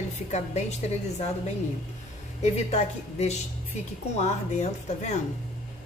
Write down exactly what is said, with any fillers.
ele ficar bem esterilizado, bem limpo. Evitar que deixe, fique com ar dentro, tá vendo?